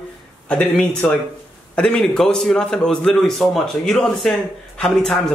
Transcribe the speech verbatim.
I didn't mean to like, I didn't mean to ghost you or nothing, but it was literally so much. Like, you don't understand how many times